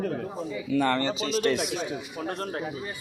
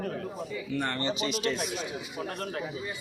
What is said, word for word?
না আমি হচ্ছে স্টেজ